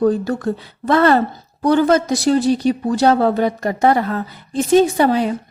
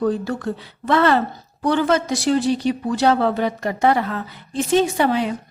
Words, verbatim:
कोई दुख। वह पूर्वत शिव जी की पूजा व व्रत करता रहा। इसी समय